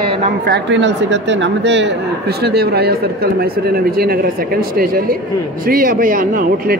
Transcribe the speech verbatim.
ನಮ್ಮ ಫ್ಯಾಕ್ಟ್ರಿನಲ್ಲಿ ಸಿಗುತ್ತೆ. ನಮ್ಮದೇ ಕೃಷ್ಣದೇವರಾಯ ಸರ್ಕಲ್, ಮೈಸೂರಿನ ವಿಜಯನಗರ ಸೆಕೆಂಡ್ ಸ್ಟೇಜಲ್ಲಿ ಶ್ರೀ ಅಭಯ ಅನ್ನೋ ಔಟ್ಲೆಟ್